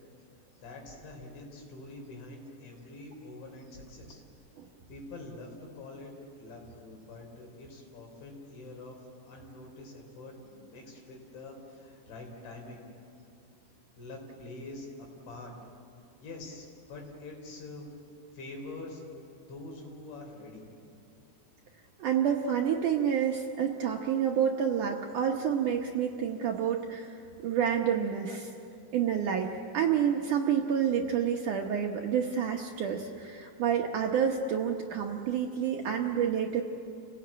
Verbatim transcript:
That's the hidden story behind every overnight success. People love to call it luck, uh, but uh, it's often year of unnoticed effort mixed with the right timing. Luck plays a part, yes, but it's uh, favors those who are ready. And the funny thing is, uh, talking about the luck also makes me think about randomness in a life. I mean, some people literally survive disasters while others don't, completely unrelated